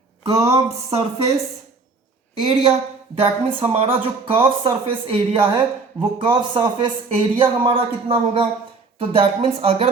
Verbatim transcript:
curve surface area, that means हमारा जो curve surface area है वो कर्व सरफेस एरिया हमारा कितना होगा, तो दैट मीन्स अगर